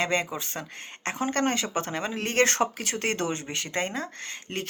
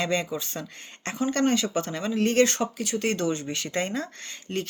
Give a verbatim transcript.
ব্যয় করছেন, এখন কেন এসব কথা নয়? মানে লীগের সব কিছুতেই দোষ বেশি, তাই না? লীগ